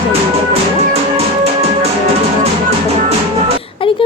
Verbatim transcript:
আর এখানে